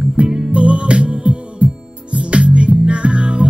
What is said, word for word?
Oh, so speak now.